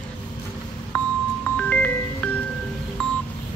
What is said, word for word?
(no speech)